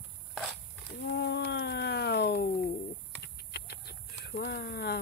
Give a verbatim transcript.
Wow. Wow.